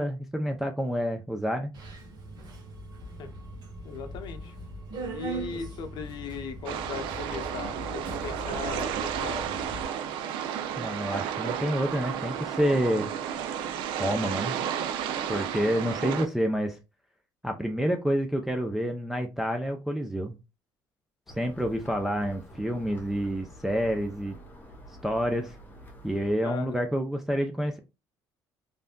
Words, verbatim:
experimentar como é usar, né? É, exatamente. E sobre qual que vai ser Não, eu acho que não tem outra, né? Tem que ser Roma, mano. Porque, não sei você, mas a primeira coisa que eu quero ver na Itália é o Coliseu. Sempre ouvi falar em filmes e séries e histórias. E é um lugar que eu gostaria de conhecer.